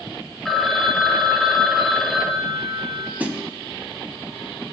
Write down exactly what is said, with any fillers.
(no speech)